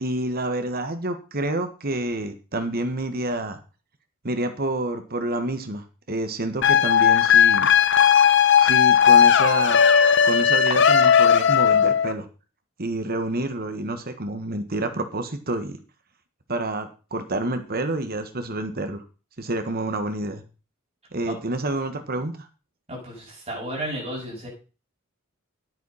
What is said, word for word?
Y la verdad yo creo que también me iría, me iría por, por la misma. Eh, siento que también sí, sí, con esa, con esa habilidad también podría como vender pelo y reunirlo y no sé, como mentir a propósito y para cortarme el pelo y ya después venderlo. Sí, sería como una buena idea. Eh, No, ¿tienes alguna otra pregunta? no, pues está bueno el negocio, sí.